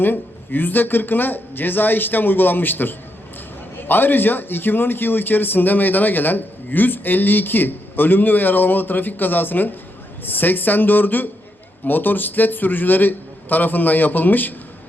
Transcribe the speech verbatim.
yüzde kırkına cezai işlem uygulanmıştır. Ayrıca iki bin on iki yılı içerisinde meydana gelen yüz elli iki ölümlü ve yaralamalı trafik kazasının seksen dördü motosiklet sürücüleri tarafından yapılmış,